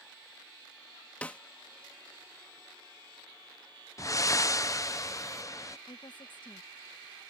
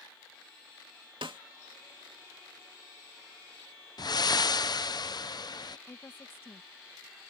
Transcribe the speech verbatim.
April sixteenth.